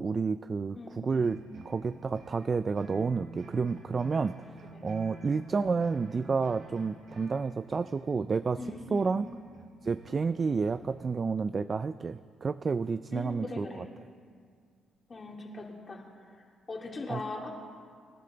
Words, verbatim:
우리 그 구글 거기에다가 닥에 내가 넣어놓을게. 그럼, 그러면 어, 일정은 네가 좀 담당해서 짜주고 내가 숙소랑 이제 비행기 예약 같은 경우는 내가 할게. 그렇게 우리 진행하면 그래, 좋을 것 그래. 같아. 어, 좋다, 좋다. 어, 대충 다 어?